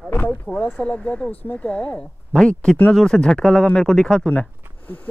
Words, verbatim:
अरे भाई थोड़ा सा लग गया तो उसमें क्या है भाई। कितना जोर से झटका लगा मेरे को दिखा तूने।